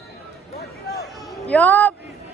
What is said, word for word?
Yup.